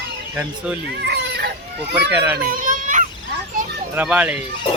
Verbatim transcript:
Ghansoli, Koparkhairane, Rabale